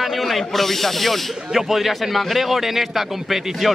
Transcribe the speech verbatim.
Ni una improvisación. Yo podría ser McGregor en esta competición.